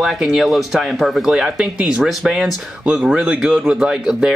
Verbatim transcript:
Black and yellows tie in perfectly. I think these wristbands look really good with like their